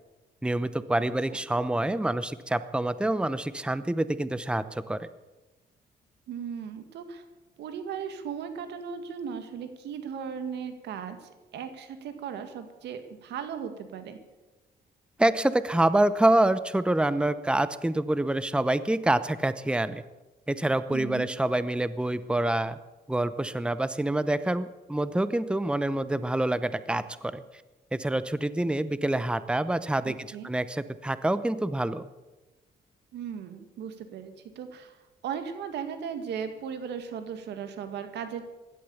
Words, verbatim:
নিয়মিত পারিবারিক সময় মানসিক চাপ কমাতে ও মানসিক শান্তি পেতে কিন্তু সাহায্য করে। হুম, তো পরিবারের সময় কাটানোর জন্য আসলে কি ধরনের কাজ একসাথে করা সবচেয়ে ভালো হতে পারে? একসাথে খাবার খাওয়ার ছোট রান্নার কাজ কিন্তু পরিবারের সবাইকে কাছাকাছি আনে। এছাড়াও হুম। পরিবারের সবাই মিলে বই পড়া, গল্প শোনা বা সিনেমা দেখার মধ্যেও কিন্তু মনের মধ্যে ভালো লাগাটা কাজ করে। এছাড়াও ছুটির দিনে বিকেলে হাঁটা বা ছাদে ওকে। কিছুক্ষণ একসাথে থাকাও কিন্তু ভালো। হুম, বুঝতে পেরেছি। তো অনেক সময় দেখা যায় যে পরিবারের সদস্যরা সবার কাজের